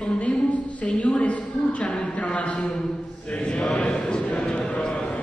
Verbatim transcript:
Respondemos, Señor, escucha nuestra oración. Señor, escucha nuestra oración.